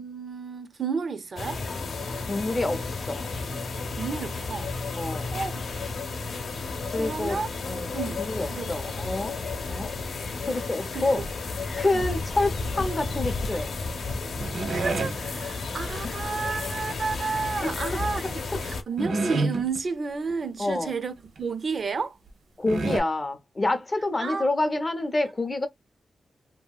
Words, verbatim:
음, 국물이 있어요? 국물이 없어. 국물이 없어? 어. 그리고 음, 국물이 없어. 어? 어? 그렇게 없고 큰 철판 같은 게 필요해. 아, 아, 은영 씨 음식은 주 어. 재료 고기예요? 고기야. 야채도 많이 아. 들어가긴 하는데 고기가